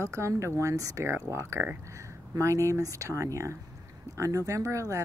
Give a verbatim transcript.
Welcome to One Spirit Walker. My name is Tanya. On November eleventh,